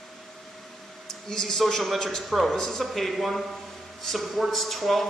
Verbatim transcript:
Easy Social Metrics Pro. This is a paid one. Supports twelve